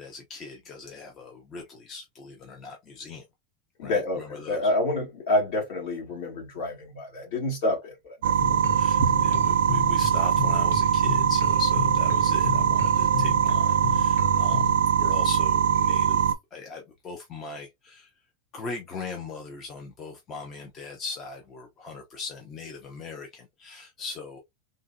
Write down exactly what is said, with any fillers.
as a kid because they have a Ripley's, believe it or not, museum. Right? That, okay. that, I want to. I definitely remember driving by that. Didn't stop in, but yeah, we, we, we stopped when I was a kid, so so that was it. I wanted to take mine. Um, we're also native. I, I, both my great grandmothers on both mommy and dad's side were one hundred percent Native American, so